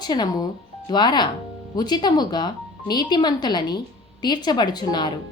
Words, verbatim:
వచనము ద్వారా ఉచితముగా నీతిమంతులని తీర్చబడుచున్నారు.